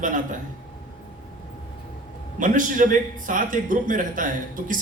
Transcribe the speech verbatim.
बनाता है। मनुष्य जब एक साथ एक ग्रुप में रहता है तो किसी